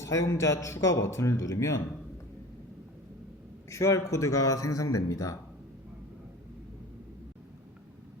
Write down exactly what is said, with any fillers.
사용자 추가 버튼을 누르면 큐알코드가 생성됩니다.